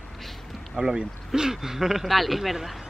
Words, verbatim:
Habla bien. Vale, es verdad.